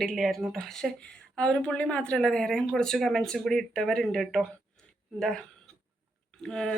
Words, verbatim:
ഇല്ലായിരുന്നു കേട്ടോ. പക്ഷേ ആ ഒരു പുള്ളി മാത്രമല്ല, വേറെയും കുറച്ച് കമൻസും കൂടി ഇട്ടവരുണ്ട് കേട്ടോ. എന്താ